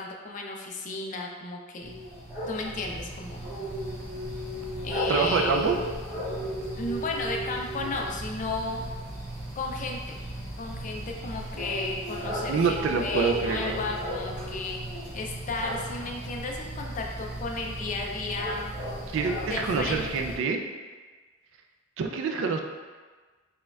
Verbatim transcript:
como en oficina, como que, tú me entiendes, como... ¿Trabajo de campo? Bueno, de campo no, sino con gente, con gente como que conocer no gente te lo puedo creer. Nueva, como que estar, si me entiendes, en contacto con el día a día. ¿Quieres conocer gente? ¿Tú quieres conocer